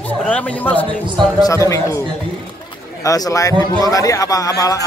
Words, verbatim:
Sebenarnya minimal seminggu. Satu minggu. Uh, selain dipukul tadi apa apa